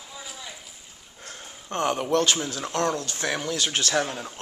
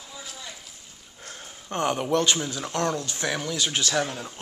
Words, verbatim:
Uh, the Welchmans and Arnold families are just having an